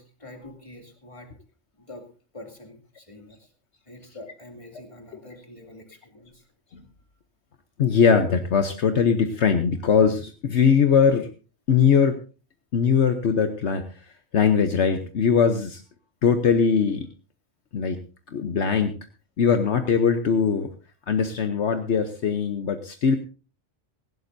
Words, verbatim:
try to guess what the person saying us. It's the amazing another level experience. Yeah, that was totally different because we were near newer to that la- language, right? We was totally like blank. We were not able to understand what they are saying, but still